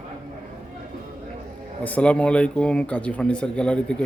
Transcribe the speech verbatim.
আসসালামু আলাইকুম, কাজী furniture gallery থেকে